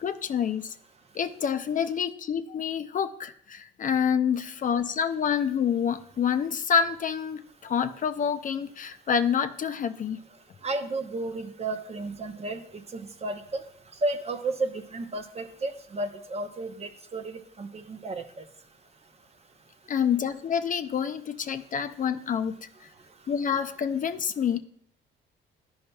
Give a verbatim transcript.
Good choice. It definitely keep me hooked. And for someone who wa- wants something thought-provoking, but not too heavy. I do go with the Crimson Thread. It's a historical, so it offers a different perspectives, but it's also a great story with competing characters. I'm definitely going to check that one out. You have convinced me.